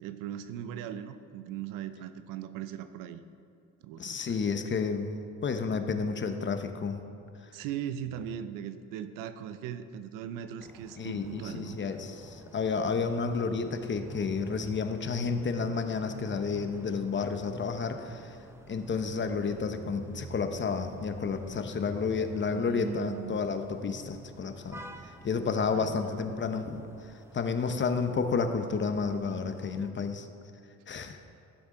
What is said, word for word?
El problema es que es muy variable, ¿no? Como que uno no sabe exactamente cuándo aparecerá por ahí. Esa cosa. Sí, es que pues uno depende mucho del tráfico. Sí, sí, también, de que- del taco. Es que entre todo el metro es que es todo Y, y puntual, sí, sí, ¿no? es- había, había una glorieta que, que recibía mucha gente en las mañanas que sale de los barrios a trabajar. Entonces la glorieta se, con- se colapsaba y al colapsarse la, glorie- la glorieta, toda la autopista se colapsaba. Y eso pasaba bastante temprano, también mostrando un poco la cultura madrugadora que hay en el país.